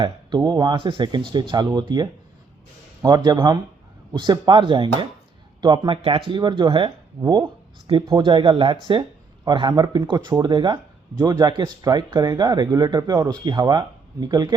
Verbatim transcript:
है तो वो वहाँ से सेकेंड स्टेज चालू होती है। और जब हम उससे पार जाएंगे तो अपना कैच लीवर जो है वो स्लिप हो जाएगा लैच से और हैमर पिन को छोड़ देगा, जो जाके स्ट्राइक करेगा रेगुलेटर पे और उसकी हवा निकल के